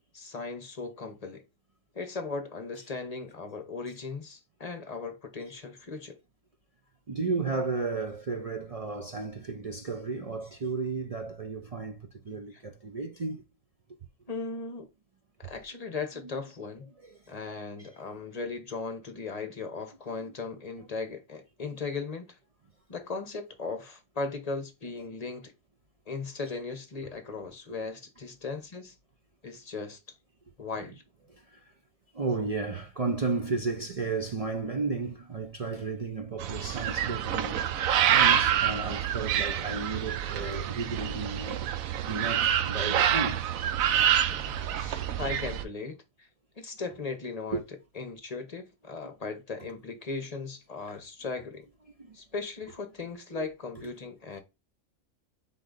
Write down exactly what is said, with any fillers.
science so compelling? It's about understanding our origins and our potential future. Do you have a favorite uh, scientific discovery or theory that uh, you find particularly captivating? Mm, actually, that's a tough one. And I'm really drawn to the idea of quantum entag- entanglement, the concept of particles being linked instantaneously across vast distances is just wild. Oh, yeah, quantum physics is mind bending. I tried reading a popular science book on it once and I felt like I needed a degree in math by the end. I can relate. It's definitely not intuitive, uh, but the implications are staggering, especially for things like computing and